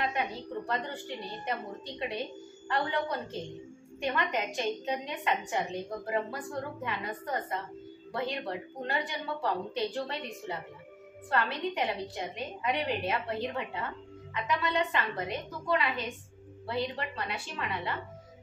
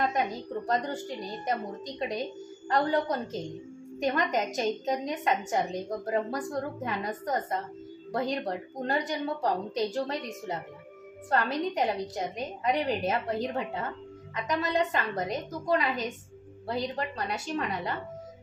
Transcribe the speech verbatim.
नाथांनी कृपादृष्टीने त्या मूर्तीकडे अवलोकन केले तेव्हा त्या चैतन्य संचारले व ब्रह्मस्वरूप ध्यानस्थ असा बहिर्भट पुनर्जन्म पाहून तेजोमय दिसू लागला. स्वामींनी त्याला विचारले, अरे वेड्या बहिर्भटा, आता मला सांग बरे, तू कोण आहेस? बहिर्भट मनाशी म्हणाला,